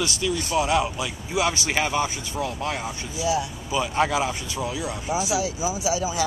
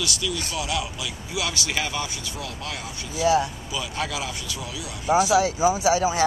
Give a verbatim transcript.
this theory thought out. Like, you obviously have options for all of my options. Yeah. But I got options for all your options. As long as I, as long as I don't have